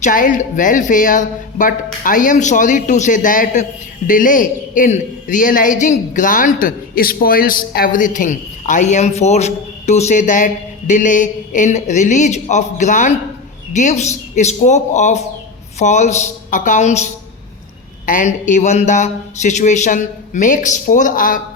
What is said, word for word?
child welfare, but I am sorry to say that delay in realizing grant spoils everything. I am forced to say that delay in release of grant gives scope of false accounts, and even the situation makes for a